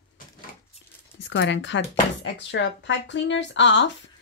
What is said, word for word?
Vi ska ha en cut these extra pipe cleaners off.